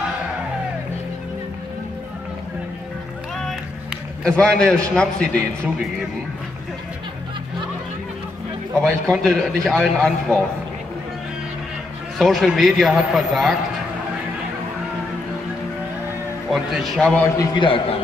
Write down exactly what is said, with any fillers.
Es war eine Schnapsidee, zugegeben. Aber ich konnte nicht allen antworten. Social Media hat versagt. Und ich habe euch nicht wiedererkannt.